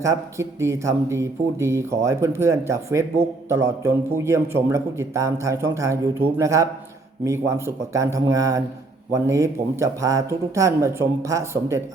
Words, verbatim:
ครับคิดดีทำดีพูดดีขอให้เพื่อนๆจาก Facebook ตลอดจนผู้เยี่ยมชมและผู้ติดตามทางช่องทาง YouTube นะครับมีความสุขกับการทำงานวันนี้ผมจะพาทุกๆท่านมาชมพระสมเด็จ